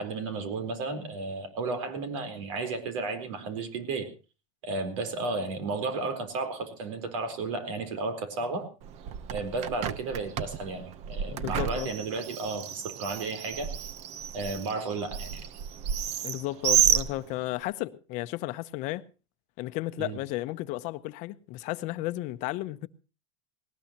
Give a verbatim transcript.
حد منا مشغول مثلا، آه، او لو حد منا يعني عايز يعتذر عادي ما حدش بيتضايق. آه، بس اه يعني الموضوع في الاول كان صعب، خطوه ان انت تعرف تقول لا يعني في الاول كانت صعبه. آه، بس بعد كده بقت اسهل يعني. آه، مع بالظبط الوقت يعني انا دلوقتي اه بالظبط لو عندي اي حاجه آه، بعرف اقول لا يعني. بالظبط اه انا فاهمك. انا حاسس إن- يعني شوف، انا حاسس في النهايه ان كلمه لا مم. ماشي هي ممكن تبقى صعبه كل حاجه، بس حاسس ان احنا لازم نتعلم